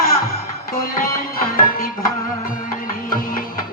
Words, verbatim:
कुल